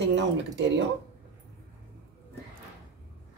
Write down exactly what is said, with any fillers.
பார்த்தீங்கன்னா உங்களுக்கு தெரியும்.